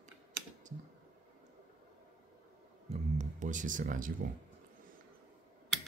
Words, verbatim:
너무 멋있어 가지고